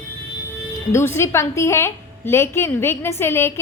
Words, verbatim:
दूसरी पंक्ति है, लेकिन विघ्न से लेके